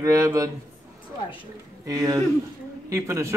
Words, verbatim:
grabbing and heaping a